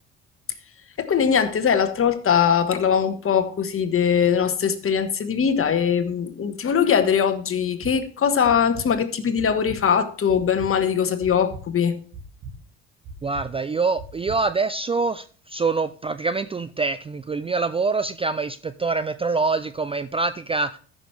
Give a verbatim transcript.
E quindi niente, sai, l'altra volta parlavamo un po' così de- delle nostre esperienze di vita e mh, ti volevo chiedere oggi che cosa, insomma, che tipi di lavori hai fatto, bene o male di cosa ti occupi. Guarda, io, io adesso sono praticamente un tecnico, il mio lavoro si chiama ispettore metrologico, ma in pratica